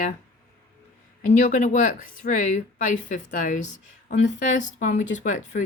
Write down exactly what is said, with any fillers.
and you're going to work through both of those. On the first one we just worked through